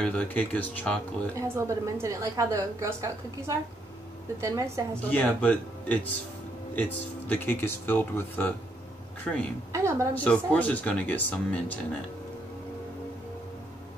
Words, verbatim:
The cake is chocolate. It has a little bit of mint in it, like how the Girl Scout cookies are. The Thin Mints, it has a little yeah, bit. Yeah, but it's it's the cake is filled with the cream. I know, but I'm just so saying. So of course it's going to get some mint in it.